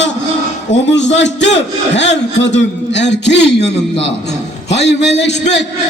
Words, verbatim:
omuzlaştı her kadın erkeğin yanında. Hayrleşmek